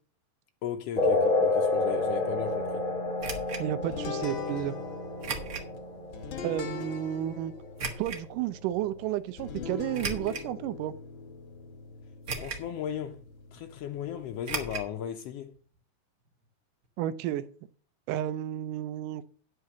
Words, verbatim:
Ok, ok, ok, ok, parce que je n'avais je n'avais pas bien compris. Il n'y a pas de souci, avec plaisir. Euh, Toi, du coup, je te retourne la question, t'es calé géographie un peu ou pas? Franchement, moyen. Très très moyen, mais vas-y, on va, on va essayer. Ok. Euh,